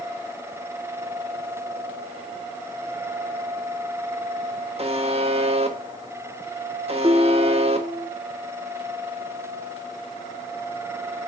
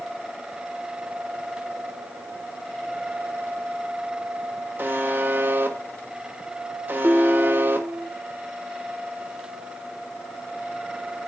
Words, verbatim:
(no speech)